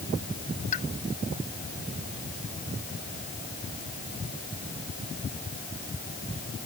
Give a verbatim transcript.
(no speech)